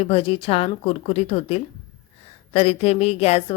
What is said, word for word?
भजी छान कुरकुरीत होतील. तर इथे मी गॅस